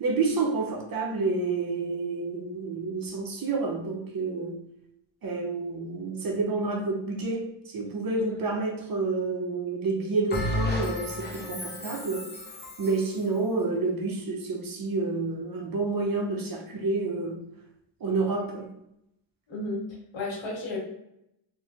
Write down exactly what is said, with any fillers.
Les bus sont confortables et ils sont sûrs, donc euh, euh, ça dépendra de votre budget. Si vous pouvez vous permettre euh, les billets de train, euh, c'est plus confortable. Mais sinon, euh, le bus, c'est aussi euh, un bon moyen de circuler euh, en Europe. Mhm. Ouais, je crois qu'il y a